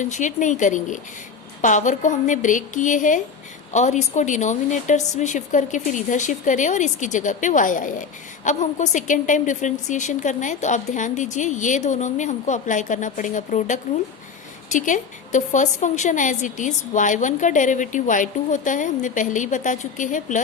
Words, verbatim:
Differentiate नहीं करेंगे। Power को हमने ब्रेक किए है और इसको डिनोमिनेटर्स में शिफ्ट करके फिर इधर शिफ्ट करे और इसकी जगह पे y आया है। अब हमको सेकेंड टाइम डिफरेंशिएशन करना है, तो आप ध्यान दीजिए ये दोनों में हमको अप्लाई करना पड़ेगा प्रोडक्ट रूल, ठीक है। तो first function as it is why one का डेरिवेटिव वाई टू होता है, हमने पहले ही बता चुके हैं, प्लस